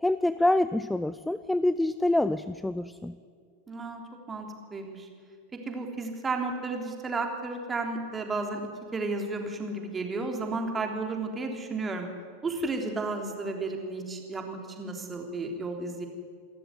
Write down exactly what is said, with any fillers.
Hem tekrar etmiş olursun hem de dijitale alışmış olursun. A, çok mantıklıymış. Peki bu fiziksel notları dijitale aktarırken de bazen iki kere yazıyormuşum gibi geliyor. Zaman kaybı olur mu diye düşünüyorum. Bu süreci daha hızlı ve verimli iç yapmak için nasıl bir yol izleyebilirim?